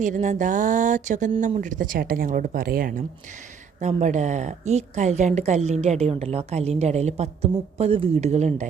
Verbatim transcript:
ഇരുന്നതാ ചുവന്ന മുണ്ടെടുത്ത ചേട്ടൻ ഞങ്ങളോട് പറയുകയാണ്, നമ്മുടെ ഈ കൽ രണ്ട് കല്ലിൻ്റെ ഇടയുണ്ടല്ലോ, ആ കല്ലിൻ്റെ ഇടയിൽ പത്ത് മുപ്പത് വീടുകളുണ്ടായി.